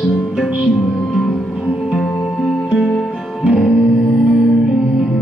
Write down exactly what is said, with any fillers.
(no speech)